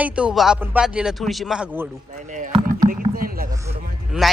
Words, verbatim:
नाही तो आपण बादलीला थोडीशी महाग ओढू. नाही नाही लगेच जाईल लागा थोडं.